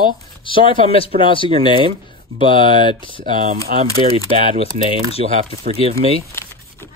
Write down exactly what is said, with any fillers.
Sorry if I'm mispronouncing your name, but um, I'm very bad with names. You'll have to forgive me.